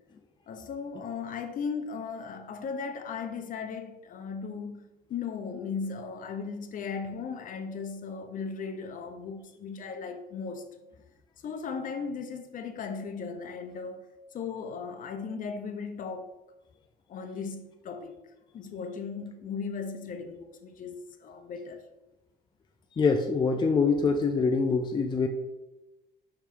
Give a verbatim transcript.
Uh, so uh, I think uh, after that I decided uh, to no means uh, I will stay at home and just uh, will read uh, books which I like most. So sometimes this is very confusion and uh, so uh, I think that we will talk on this topic. It's watching movie versus reading books, which is uh, better. Yes, watching movies versus reading books is very